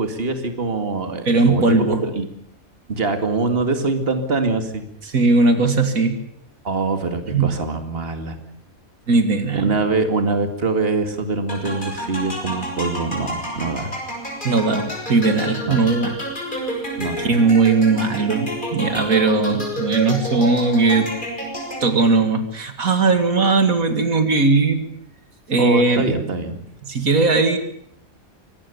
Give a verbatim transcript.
Pues sí, así como, pero eh, en como tipo, polvo. el- ya como uno de esos instantáneos, así. Sí, una cosa así. Oh, pero qué cosa más mala. Literal. Una vez, una vez probé esos de los motes de bolsillo como en polvo. No, no da. No da, literal, no No, da. no Qué da. muy malo. Ya, pero bueno, supongo que tocó nomás. Ay, hermano, me tengo que ir. Oh, está bien, Eh, está bien. si quieres ahí